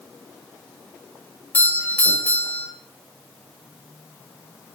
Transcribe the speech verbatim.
(no speech)